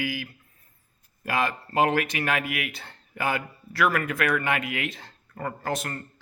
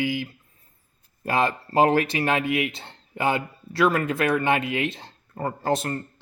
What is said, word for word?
the uh, Model eighteen ninety-eight uh, German Gewehr ninety-eight, or also